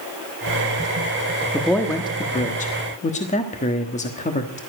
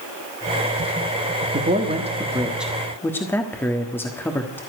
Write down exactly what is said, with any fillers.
The boy went to the bridge, which at that period was a covered